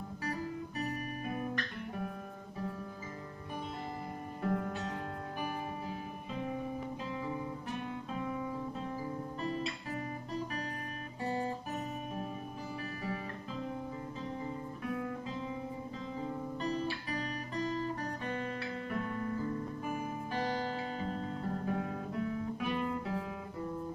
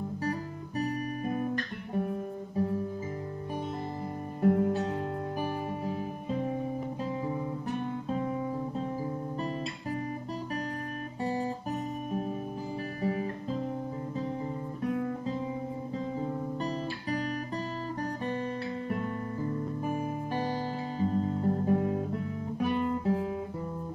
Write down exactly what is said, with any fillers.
(no speech)